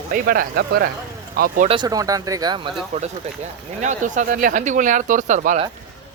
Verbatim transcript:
by ಬೇಡ ಗಪ್ಪರ ಅವ photo shoot ಹೊಂಟಾನ್ರಿ ಈಗ ಮದುವೆ ಫೋಟೋ ಶೂಟ್ ಐತೆ ನಿನ್ನೆ ತೋರ್ಸೋದ್ರಲ್ಲಿ ಹಂದಿಗಳನ್ನ ಯಾರು ತೋರಿಸ್ತಾರ ಭಾಳ